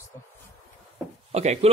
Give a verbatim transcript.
Ok, quello